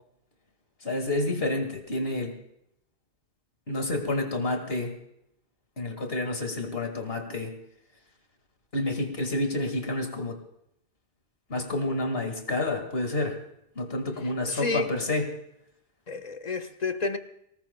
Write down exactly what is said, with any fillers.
O sea, es, es diferente. Tiene, no se pone tomate. En el ecuatoriano no sé si se le pone tomate. El, mexi- el ceviche mexicano es como más como una mariscada, puede ser. No tanto como una sopa per Sí, se. eh, este,